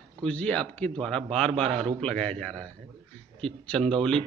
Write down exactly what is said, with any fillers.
कुछ जी आपके द्वारा बार बार आरोप लगाया जा रहा है कि चंदौली